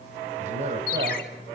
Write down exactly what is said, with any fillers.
Never felt